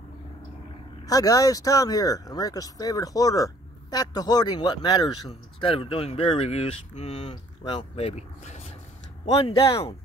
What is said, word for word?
Hi guys, Tom here, America's favorite hoarder. Back to hoarding what matters instead of doing beer reviews. Mm, well, maybe. One down.